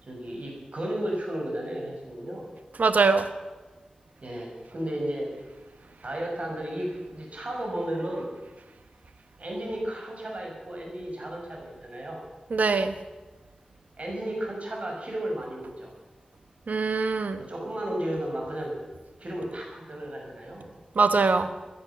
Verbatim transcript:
저기 이 그림을 추는 거잖아요, 지금요. 맞아요. 예. 근데 이제 다이어트 한들이 이 차로 보면은 엔진이 큰 차가 있고 엔진이 작은 차가 있잖아요. 네. 엔진이 큰 차가 기름을 많이 먹죠. 음. 조금만 움직여서 막 그냥 기름을 팍 들어가잖아요. 맞아요.